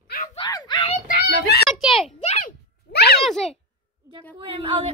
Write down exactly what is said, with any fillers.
No,